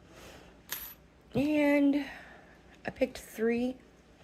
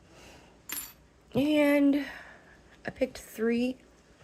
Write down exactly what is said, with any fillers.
And I picked three